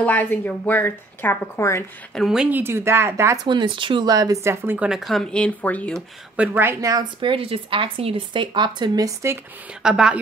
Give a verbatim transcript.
realizing your worth, Capricorn. And when you do that, that's when this true love is definitely going to come in for you. But right now, Spirit is just asking you to stay optimistic about your